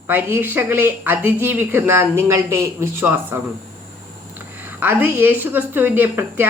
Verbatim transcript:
പരീക്ഷകളെ അതിജീവിക്കുന്ന നിങ്ങളുടെ വിശ്വാസം, അത് യേശുക്രിസ്തുവിൻ്റെ പ്രത്യാ